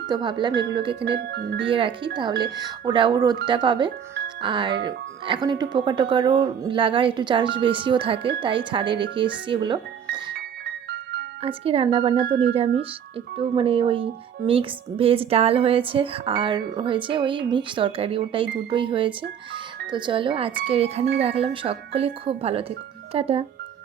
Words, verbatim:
তো ভাবলাম এগুলোকে এখানে দিয়ে রাখি, তাহলে ওরাও রোদটা পাবে। আর এখন একটু পোকা টোকারও লাগার একটু চান্স বেশিও থাকে, তাই ছাদে রেখে এসেছি এগুলো। আজকে রান্নাবান্না তো নিরামিষ, একটু মানে ওই মিক্স ভেজ ডাল হয়েছে আর হয়েছে ওই মিক্স তরকারি, ওটাই দুটোই হয়েছে। তো চলো আজকের এখানেই রাখলাম, সকলে খুব ভালো থেকো, টাটা।